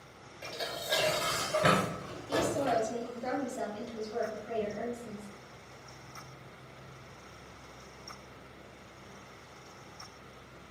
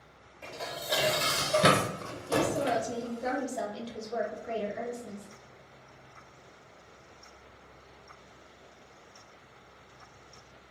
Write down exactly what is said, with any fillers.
Soros made him throw himself into his work with greater earnestness.